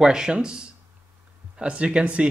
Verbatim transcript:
questions. As you can see